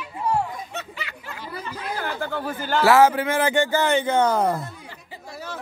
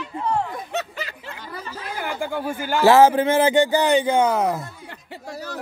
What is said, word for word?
La primera que caiga.